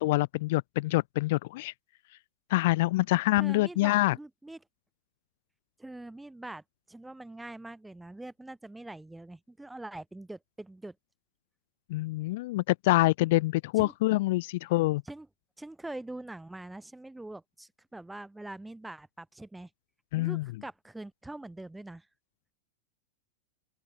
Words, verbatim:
ตัวเราเป็นหยด เป็นหยด เป็นหยด อุ๊ย ตายแล้วมันจะห้าเธอมเลือดยมีดบาดาก คือมีดเธอมีดบาดฉันว่ามันง่ายมากเลยนะเลือดมันน่าจะไม่ไหลเยอะไงมันก็เอาไหลเป็นหยดเป็นหยดอืมมันกระจายกระเด็นไปทั่วฉันเครื่องเลยสิเธอฉันฉันเคยดูหนังมานะฉันไม่รู้หรอกคือแบบว่าเวลามีดบาดปั๊บใช่ไหมอืมันก็ม กลับคืนเข้าเหมือนเดิมด้วยนะ